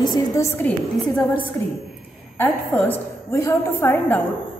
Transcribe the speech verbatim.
This is the screen. This is our screen. At first, we have to find out